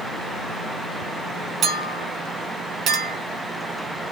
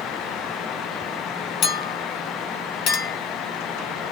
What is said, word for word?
(no speech)